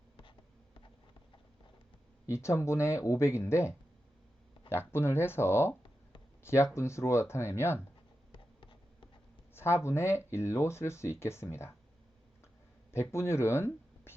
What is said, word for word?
이천 분의 오백인데 약분을 해서 기하분수로 나타내면 사분의 일로 쓸 수 있겠습니다. 백분율은